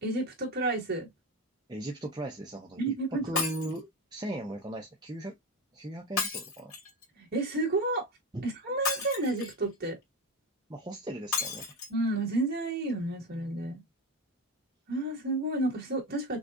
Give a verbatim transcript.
エジプトプライス。エジプトプライスです。ほんとにいっぱくせんえんもいかないですね。きゅうひゃく、きゅうひゃくえんちょっとかな。え、すごっ。え、そんな安いんだ、エジプトって。まあ、ホステルですからね。うん、全然いいよね、それで。ああ、すごい。なんか、確か